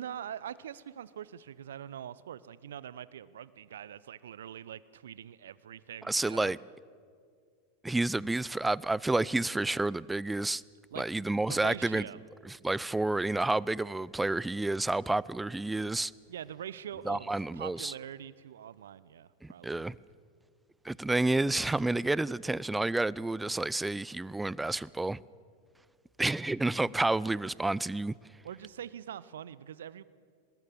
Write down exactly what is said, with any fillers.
No, I, I can't speak on sports history because I don't know all sports. Like, you know, there might be a rugby guy that's like literally like tweeting everything. I said like he's the he's I I feel like he's for sure the biggest, like he's the most active in like for you know how big of a player he is, how popular he is. Yeah, the ratio of online the most. Popularity to online, yeah. Probably. Yeah. But the thing is, I mean, to get his attention, all you gotta do is just like say he ruined basketball, and he'll probably respond to you. Or just say he's not funny because every